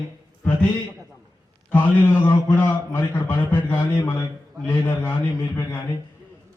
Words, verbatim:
ప్రతి కాలనీలో కూడా మరి ఇక్కడ బనపేట కానీ మన లేనర్ కానీ మీర్పేట కానీ